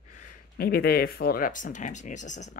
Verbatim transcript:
Maybe they fold it up sometimes and use this as an